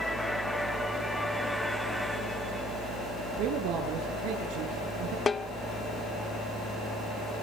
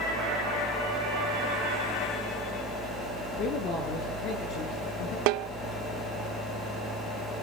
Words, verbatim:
Finger goggles, handkerchiefs.